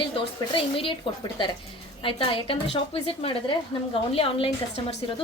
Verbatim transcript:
ಇಲ್ಲಿ ತೋರಿಸ್ಬಿಟ್ರೆ ಇಮಿಡಿಯೇಟ್ ಕೊಟ್ಬಿಡ್ತಾರೆ ಆಯಿತಾ. ಯಾಕಂದರೆ ಶಾಪ್ ವಿಸಿಟ್ ಮಾಡಿದ್ರೆ ನಮ್ಗೆ ಓನ್ಲಿ ಆನ್ಲೈನ್ ಕಸ್ಟಮರ್ಸ್ ಇರೋದು.